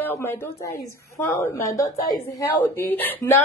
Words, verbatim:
My daughter is found. My daughter is healthy now.